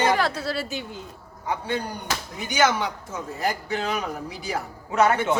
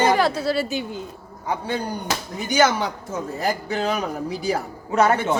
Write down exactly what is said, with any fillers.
অত জোরে দিবি? আপনি মিডিয়াম মারতে হবে, একবারে নরমাল না, মিডিয়াম। ওটা আরেকটু